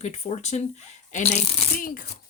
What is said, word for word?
good fortune. And I think